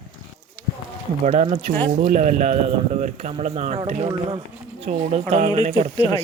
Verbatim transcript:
ഇവിടെ പറഞ്ഞാൽ ചൂടുമില്ല വല്ലാതെ, അതുകൊണ്ട് ഇവർക്ക് നമ്മളെ നാട്ടിലുള്ള ചൂട് താങ്ങാനേ കുറച്ച്